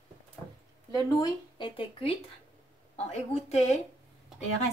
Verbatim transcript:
Les nouilles étaient cuites, ont égoutté et rincées.